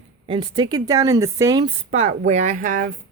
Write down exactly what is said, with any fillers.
and stick it down in the same spot where I have